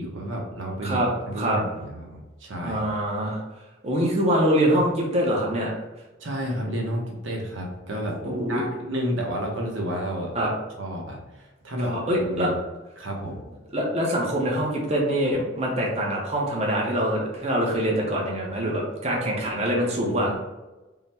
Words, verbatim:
อยู่ว่าแบบเราเป็นครับคด้วยรับอย่างเงี้ยครับผมใช่อ่าโอ้ยคือว่าโรงเรียนห้องกิฟเต็ดเหรอครับเนี่ยใช่ครับเรียนห้องกิฟเต็ดครับก็แบบโอ้ยากนิดนึงแต่ว่าเราก็รู้สึกว่าเราแบบครับชอบอะถ้าแบบชอบเอ้ยแล้วครับผมแล้วแล้วสังคมในห้องกิฟเต็ดนี่มันแตกต่างกับห้องธรรมดาที่เราที่เราเคยเรียนแต่ก่อนยังไงไหมหรือแบบการแข่งขันอะไรมันสูงกว่า